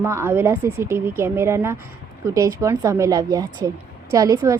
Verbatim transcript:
માં આવેલા સીસીટીવી કેમેરાના ફૂટેજ પણ સામે લાવ્યા છે. ચાલીસ વર્ષ